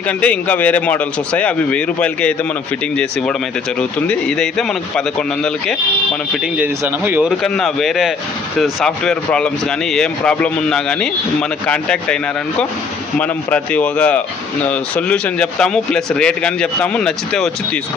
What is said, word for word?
కంటే ఇంకా వేరే మోడల్స్ వస్తాయి, అవి వెయ్యి రూపాయలకే అయితే మనం ఫిట్టింగ్ చేసి ఇవ్వడం అయితే జరుగుతుంది. ఇదైతే మనకు పదకొండు వందలకే మనం ఫిట్టింగ్ చేసిస్తాము. ఎవరికన్నా వేరే సాఫ్ట్వేర్ ప్రాబ్లమ్స్ కానీ ఏం ప్రాబ్లం ఉన్నా కానీ మనకు కాంటాక్ట్ అయినారనుకో మనం ప్రతి ఒక్క సొల్యూషన్ చెప్తాము, ప్లస్ రేట్ కానీ చెప్తాము. నచ్చితే వచ్చి తీసుకో.